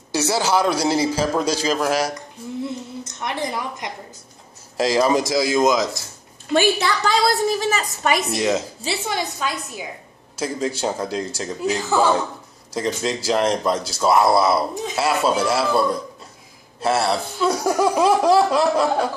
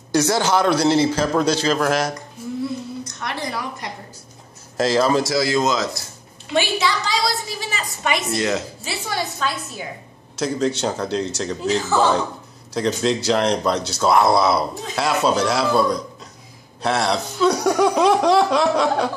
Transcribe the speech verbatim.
Is that hotter than any pepper that you ever had? Mm, it's hotter than all peppers. Hey, I'm going to tell you what. Wait, that bite wasn't even that spicy. Yeah. This one is spicier. Take a big chunk. I dare you take a big no. bite. Take a big giant bite. Just go, ow, ow. Half of it, half of it. Half.